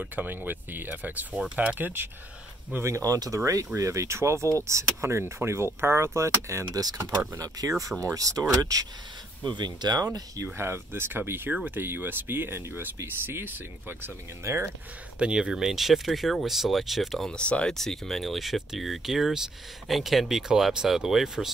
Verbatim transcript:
coming with the F X four package. Moving on to the right, we have a twelve volt, one hundred twenty volt power outlet, and this compartment up here for more storage. Moving down, you have this cubby here with a U S B and U S B C, so you can plug something in there. Then you have your main shifter here with select shift on the side, so you can manually shift through your gears, and can be collapsed out of the way for